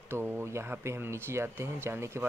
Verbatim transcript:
तो यहाँ पे हम नीचे जाते हैं। जाने के बाद